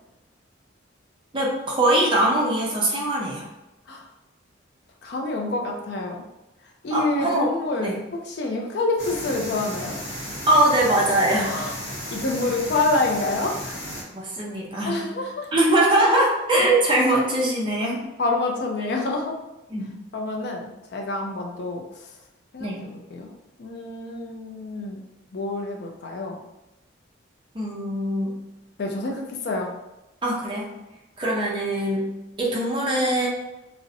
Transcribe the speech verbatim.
근데 거의 나무 위에서 생활해요. 감이 온 것 같아요. 이 아, 어, 동물 네. 혹시 유칼립투스를 좋아하나요? 어, 네, 맞아요. 이 동물은 코알라인가요? 맞습니다. 잘 맞추시네요. 바로 맞췄네요. 음. 그러면은 제가 한번 또 생각해 네. 볼게요. 음, 뭘 해볼까요? 음, 네, 저 생각했어요. 아, 그래요? 그러면은, 이 동물은